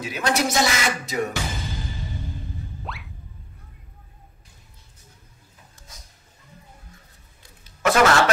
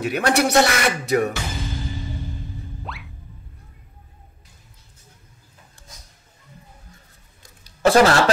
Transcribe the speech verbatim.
Jadi mancing salad. Oh sama apa?